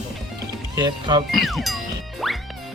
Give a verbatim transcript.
เชฟครับ